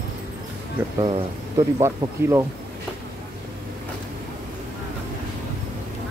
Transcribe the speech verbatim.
thirty baht per kilo.